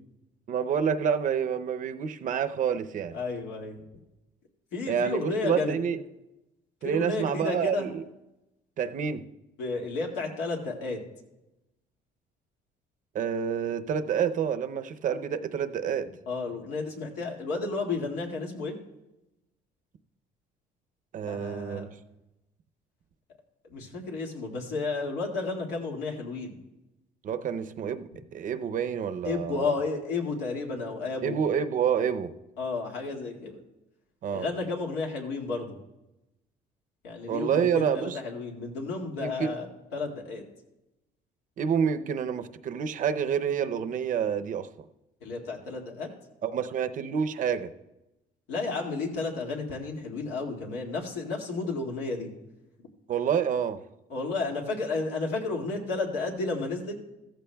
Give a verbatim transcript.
ما بقول لك لا، ما ما بيجوش معايا خالص يعني. ايوه ايوه. في في يعني بص اغنيه بقى، كانت، تلاقيني في تلاقيني اغنيه اسمع جديده بقى كده، ال- بتاعت مين؟ ب- اللي هي بتاعت ثلاث دقات. آه... تلات دقات، اه لما شفت قلبي دق تلات دقات. اه الاغنيه دي سمعتها، الواد اللي هو بيغنيها كان اسمه ايه؟ آه... آه مش فاكر اسمه، بس الواد ده غنى كام اغنيه حلوين. اللي هو كان اسمه إيب... ايبو باين ايبو، اه ولا؟ إيه- ايبو تقريبا او ابو. ايبو ايبو اه ايبو. اه حاجه زي كده. اه غنى كام اغنيه حلوين برضو، يعني ليه والله اغنيتين انا ثلاثه بص، حلوين من ضمنهم يمكن بقى ثلاث دقات. ايبو يمكن انا ما افتكرلوش حاجه غير هي الاغنيه دي اصلا، اللي هي بتاعت ثلاث دقات. او ما سمعتلوش حاجه. لا يا عم، ليه ثلاث اغاني تانيين حلوين قوي كمان، نفس نفس مود الاغنيه دي. والله اه. والله انا فاكر، انا فاكر اغنيه ثلاث دقات دي لما نزلت.